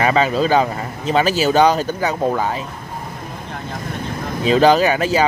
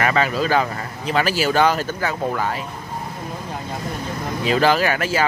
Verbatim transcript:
À, ba rưỡi đơn hả? Nhưng mà nó nhiều đơn thì tính ra cũng bù lại. Nhiều đơn cái là nó giao